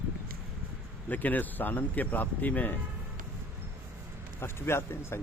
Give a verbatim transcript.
लेकिन इस आनंद की प्राप्ति में कष्ट भी आते हैं।